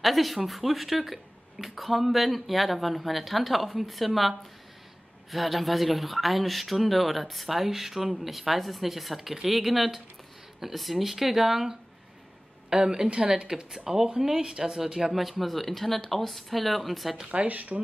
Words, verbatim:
Als ich vom Frühstück gekommen bin, ja, da war noch meine Tante auf dem Zimmer. Ja, dann war sie, glaube ich, noch eine Stunde oder zwei Stunden. Ich weiß es nicht. Es hat geregnet. Dann ist sie nicht gegangen. Ähm, Internet gibt es auch nicht. Also die haben manchmal so Internetausfälle und seit drei Stunden